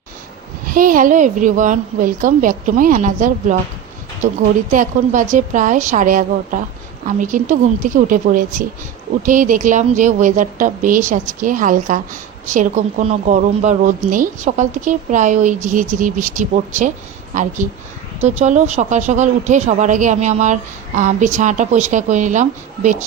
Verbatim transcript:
Hey hello everyone, welcome back to my another blog. তো ঘড়িতে এখন বাজে প্রায় সাড়ে এগারোটা। আমি কিন্তু ঘুম থেকে উঠে পড়েছি। উঠেই দেখলাম যে ওয়েদারটা বেশ আজকে হালকা, সেরকম কোনো গরম বা রোদ নেই। সকাল থেকে প্রায় ওই ঝিরিঝিরি বৃষ্টি পড়ছে আর কি। তো চলো সকাল সকাল উঠে সবার আগে আমি আমার বিছানাটা পরিষ্কার করে নিলাম। বেড